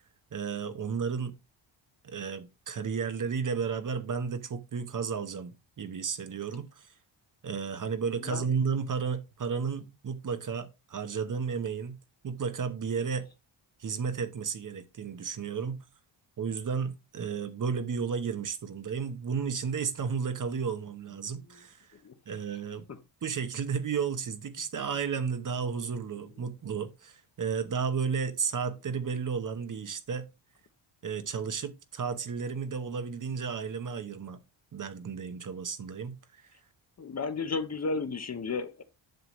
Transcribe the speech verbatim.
Ee, onların e, kariyerleriyle beraber ben de çok büyük haz alacağım gibi hissediyorum. Ee, hani böyle Ya kazandığım para, paranın mutlaka harcadığım emeğin mutlaka bir yere hizmet etmesi gerektiğini düşünüyorum. O yüzden e, böyle bir yola girmiş durumdayım. Bunun için de İstanbul'da kalıyor olmam lazım. Ee, Bu şekilde bir yol çizdik. İşte ailemle daha huzurlu, mutlu, e, daha böyle saatleri belli olan bir işte e, çalışıp tatillerimi de olabildiğince aileme ayırma derdindeyim, çabasındayım. bence çok güzel bir düşünce.